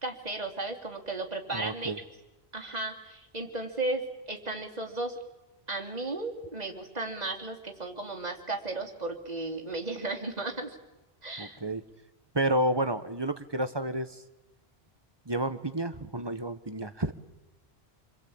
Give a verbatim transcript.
casero, ¿sabes? Como que lo preparan Ok. ellos. Ajá. Entonces están esos dos. A mí me gustan más los que son como más caseros porque me llenan más. Ok. Pero bueno, yo lo que quería saber es, ¿llevan piña o no llevan piña?